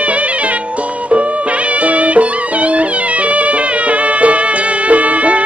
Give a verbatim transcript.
(no speech)